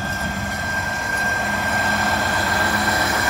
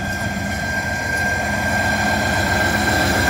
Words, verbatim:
(no speech)